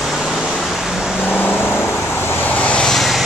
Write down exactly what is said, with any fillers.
(no speech)